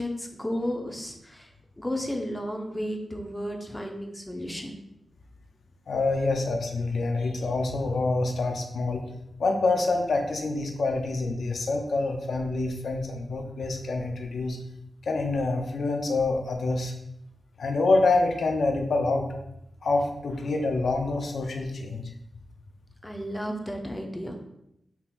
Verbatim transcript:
goes goes a long way towards finding solution. Uh, yes, absolutely, and it also uh, starts small. One person practicing these qualities in their circle, family, friends, and workplace can introduce, can influence uh, others, and over time it can uh, ripple out off to create a longer social change. I love that idea.